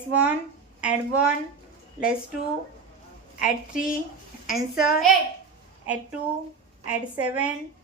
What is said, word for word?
one and one less two, add three, answer eight, add two, add seven,